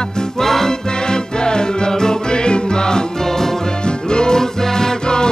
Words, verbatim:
Quanto è bello lo primo amore, lo secondo